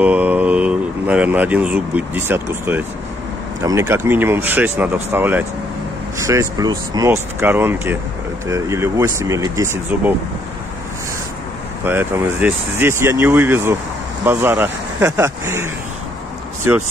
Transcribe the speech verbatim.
Наверное, один зуб будет десятку стоить. А мне как минимум шесть надо вставлять. шесть плюс мост коронки. Это или восемь, или десять зубов. Поэтому здесь, здесь я не вывезу базара. Все.